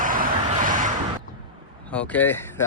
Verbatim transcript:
Okay.